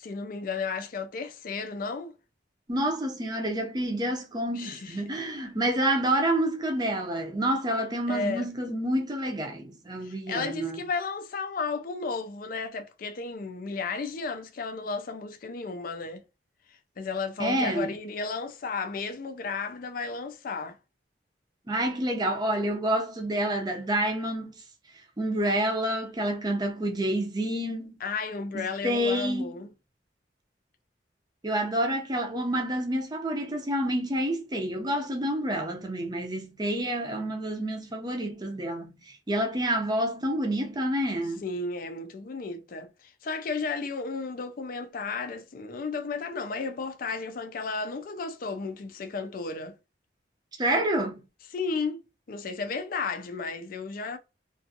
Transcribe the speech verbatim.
Se não me engano, eu acho que é o terceiro, não? Nossa senhora, já perdi as contas. Mas eu adoro a música dela. Nossa, ela tem umas É, músicas muito legais, a ela disse que Rihanna. vai lançar um álbum novo, né? Até porque tem milhares de anos que ela não lança música nenhuma, né? Mas ela falou que agora É. iria lançar, mesmo grávida, vai lançar. Ai, que legal. Olha, eu gosto dela da Diamonds, Umbrella, que ela canta com o Jay-Z, Ai, Umbrella eu Stay. amo. Eu adoro aquela. Uma das minhas favoritas realmente é a Stay. Eu gosto da Umbrella também, mas Stay é é uma das minhas favoritas dela. E ela tem a voz tão bonita, né? Sim, é muito bonita. Só que eu já li um documentário, assim, um documentário não, uma reportagem falando que ela nunca gostou muito de ser cantora. Sério? Sim, não sei se é verdade, mas eu já